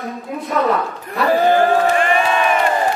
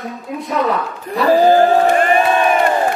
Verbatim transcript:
ইনশাআল্লাহ।